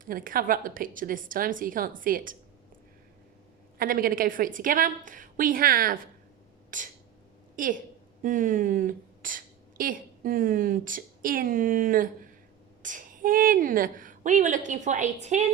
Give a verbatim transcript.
I'm going to cover up the picture this time so you can't see it. And then we're going to go for it together. We have t, I, n, t, I, n, t, in, tin. We were looking for a tin.